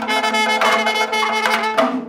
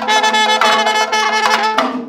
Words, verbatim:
(no speech)